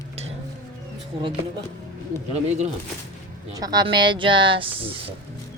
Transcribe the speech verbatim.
Siguro gina ba? Uh, dala may ganahan. Tsaka medyas.